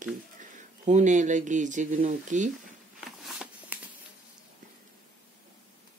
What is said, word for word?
की, होने लगी जिगनों की